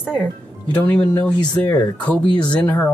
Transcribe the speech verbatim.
there. You don't even know he's there. Kobe is in her